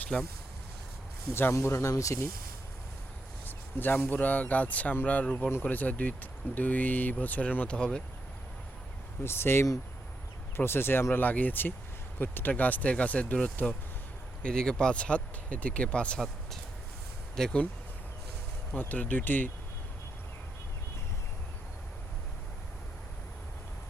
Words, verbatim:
আসলাম জাম্বুরা নামে চিনি। জাম্বুরা গাছ আমরা রোপণ করেছি দুই দুই বছরের মতো হবে। সেম প্রসেসে আমরা লাগিয়েছি। প্রত্যেকটা গাছ থেকে গাছের দূরত্ব এদিকে পাঁচ হাত, এদিকে পাঁচ হাত। দেখুন মাত্র দুইটি